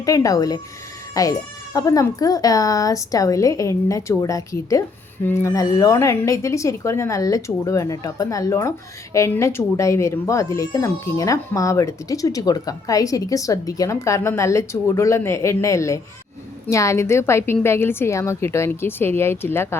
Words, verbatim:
ഉണ്ടാവില്ലേ അതിൽ. അപ്പം നമുക്ക് സ്റ്റവിൽ എണ്ണ ചൂടാക്കിയിട്ട് നല്ലോണം എണ്ണ ഇതിൽ ശരിക്കും പറഞ്ഞാൽ നല്ല ചൂട് വേണം കേട്ടോ. അപ്പം നല്ലോണം എണ്ണ ചൂടായി വരുമ്പോൾ അതിലേക്ക് നമുക്കിങ്ങനെ മാവ് എടുത്തിട്ട് ചുറ്റി കൊടുക്കാം. കൈ ശരിക്കും ശ്രദ്ധിക്കണം, കാരണം നല്ല ചൂടുള്ള എണ്ണയല്ലേ. ഞാനിത് പൈപ്പിംഗ് ബാഗിൽ ചെയ്യാൻ നോക്കിയിട്ടോ, എനിക്ക് ശരിയായിട്ടില്ല.